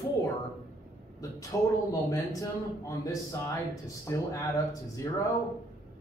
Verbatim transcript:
for the total momentum on this side to still add up to zero,